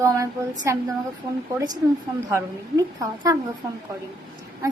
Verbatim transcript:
তো আমায় বলছে আমি তোমাকে ফোন করেছি, তুমি ফোন ধরোনি। মিথ্যা কথা, আমাকে ফোন করিনি।